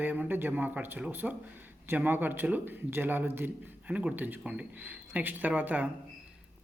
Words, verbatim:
ఏమంటే జమా ఖర్చులు. సో జమా ఖర్చులు జలాలుద్దీన్ అని గుర్తుంచుకోండి. నెక్స్ట్ తర్వాత